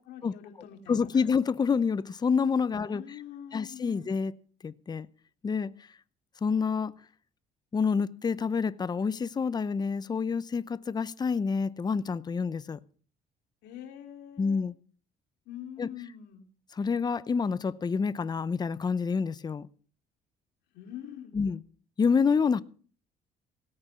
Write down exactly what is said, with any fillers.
そう、ところによるとみたそうそう、いな。聞いたところによると、そんなものがあるうらしいーん。ぜって言って、で、そんなもの塗って食べれたら美味しそうだよね、そういう生活がしたいねってワンちゃんと言うんです。ええ。うん。うーで、ん。それが今のちょっと夢かなみたいな感じで言うんですよ。うーん。うん、夢のような